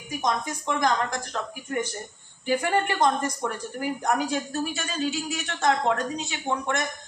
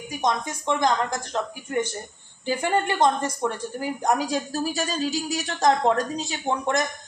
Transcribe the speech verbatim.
তুই কনফেস করবে আমার কাছে সব কিছু এসে, ডেফিনেটলি কনফেস করেছে। তুমি আমি যে তুমি যেদিন রিডিং দিয়েছো তার পরের দিনই সে ফোন করে